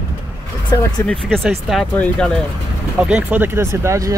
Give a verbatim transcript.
O que será que significa essa estátua aí, galera? Alguém que for daqui da cidade